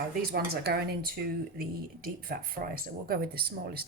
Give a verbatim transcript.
These ones are going into the deep fat fry, so we'll go with the smallest